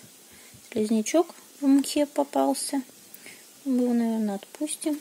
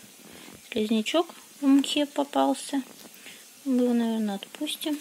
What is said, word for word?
Слизнячок в мхе попался. Мы его, наверное, отпустим.